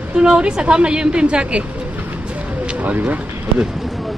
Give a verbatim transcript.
तू नवरी थांब ना येऊन जाके. अरे वा